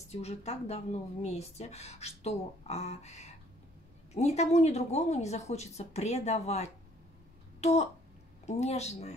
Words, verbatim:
уже так давно вместе, что а, ни тому, ни другому не захочется предавать то нежное,